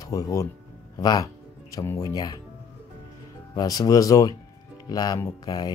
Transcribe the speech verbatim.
thổi hồn vào trong ngôi nhà. Và vừa rồi là một cái